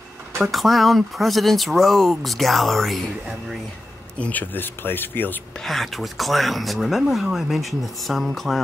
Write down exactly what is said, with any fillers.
The Clown President's Rogues Gallery. Dude, every inch of this place feels packed with clowns. And remember how I mentioned that some clowns